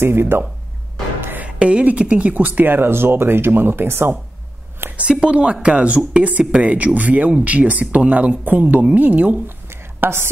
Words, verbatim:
servidão? É ele que tem que custear as obras de manutenção? Se por um acaso esse prédio vier um dia se tornar um condomínio, assim